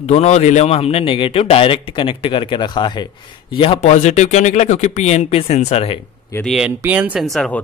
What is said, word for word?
दोनों रिले में हमने नेगेटिव डायरेक्ट कनेक्ट करके रखा है। यह पॉजिटिव क्यों निकला? क्योंकि पीएनपी सेंसर है। यदि एनपीएन सेंसर होता